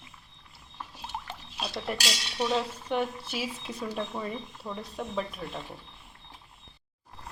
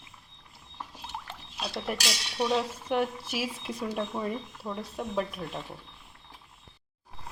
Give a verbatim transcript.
आता त्याच्यात थोडंसं चीज किसून टाकू आणि थोडंसं बटर टाकू.